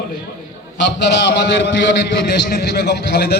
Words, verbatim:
আপনারা আমাদের প্রিয় নেত্রী দেশনেত্রী বেগম খালেদা